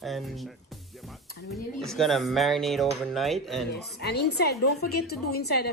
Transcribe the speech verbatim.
and it's gonna marinate overnight. And yes, and inside, don't forget to do inside the